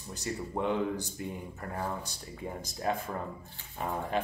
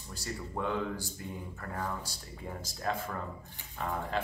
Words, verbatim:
We see the woes being pronounced against Ephraim. Uh,